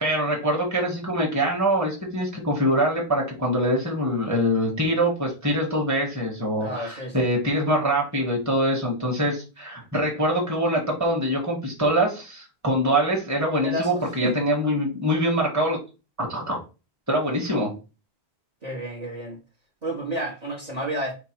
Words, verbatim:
Pero recuerdo que era así como de que, ah, no, es que tienes que configurarle para que cuando le des el, el tiro, pues tires dos veces o Ah, sí, sí. eh, tires más rápido y todo eso. Entonces, recuerdo que hubo una etapa donde yo con pistolas, con duales, era buenísimo Eras. porque ya tenía muy, muy bien marcado los... Era buenísimo. Qué bien, qué bien. Bueno, pues mira, bueno, se me ha olvidado